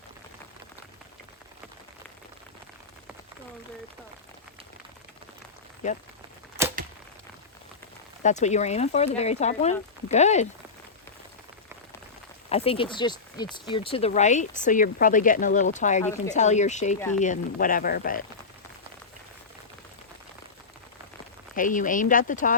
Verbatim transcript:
Oh, very tough. Yep. That's what you were aiming for, the yep, very top very one? Top. Good. I think it's just, it's you're to the right, so you're probably getting a little tired. You can getting, tell you're shaky yeah. and whatever, but... Okay, you aimed at the top.